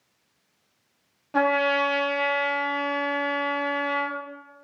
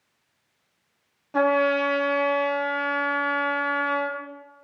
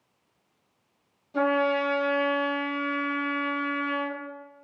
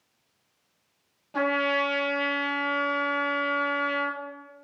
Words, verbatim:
(no speech)